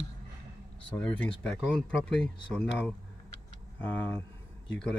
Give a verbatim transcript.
So everything's back on properly. So now uh, you've got